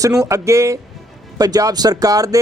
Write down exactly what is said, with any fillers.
ਇਸ ਨੂੰ ਅੱਗੇ ਪੰਜਾਬ ਸਰਕਾਰ ਦੇ